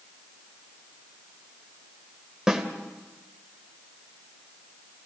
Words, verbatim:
(no speech)